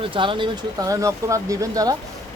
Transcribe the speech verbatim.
যারা নেবেন শুধু তারা নক করবেন, আর নেবেন যারা